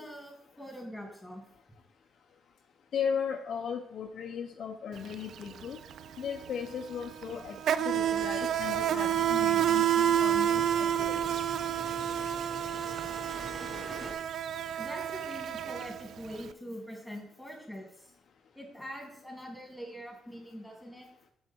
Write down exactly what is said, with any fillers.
Photographs of. They were all portraits of elderly people. Their faces were so expressionless, and the setting made them feel almost accurate. That's a really poetic way to present portraits. It adds another layer of meaning, doesn't it?